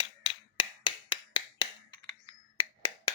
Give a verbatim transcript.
(no speech)